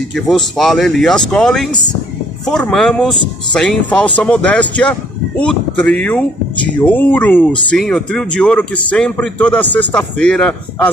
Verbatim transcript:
E que vos fala Elias Collins, formamos, sem falsa modéstia, o Trio de Ouro. Sim, o Trio de Ouro que sempre, toda sexta-feira, às